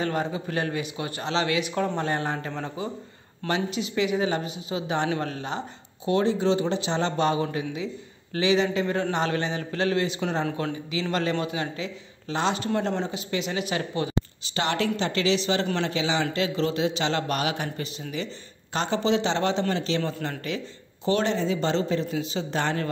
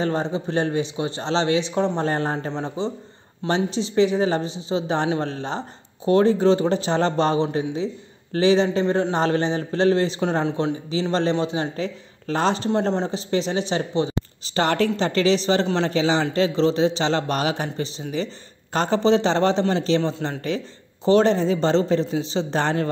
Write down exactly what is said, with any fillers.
వరకు పిల్లలు వేసుకోవచ్చు. అలా వేసుకోవడం వల్ల ఎలా అంటే మనకు మంచి స్పేస్ అయితే లభిస్తుంది. సో దానివల్ల కోడి గ్రోత్ కూడా చాలా బాగుంటుంది. లేదంటే మీరు నాలుగు వేల ఐదు వందల పిల్లలు వేసుకున్నారు అనుకోండి, దీనివల్ల ఏమవుతుందంటే లాస్ట్ మంత్ మనకు స్పేస్ అనేది సరిపోదు. స్టార్టింగ్ థర్టీ డేస్ వరకు మనకి ఎలా అంటే గ్రోత్ అయితే చాలా బాగా కనిపిస్తుంది. కాకపోతే తర్వాత మనకి ఏమవుతుందంటే కోడి అనేది బరువు పెరుగుతుంది. సో దాని